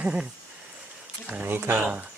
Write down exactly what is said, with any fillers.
อันนี้ก็